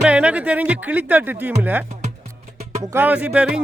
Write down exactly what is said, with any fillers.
எனக்கு தெரிஞ்சு கிளித்தட்டு டீமில் முக்கால்வாசி பேர்